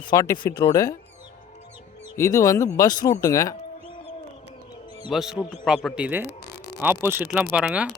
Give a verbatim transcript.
Forty feet road. இது வந்து bus ரூட்டுங்க, bus route property. இது ஆப்போசிட்லாம் பாருங்கள்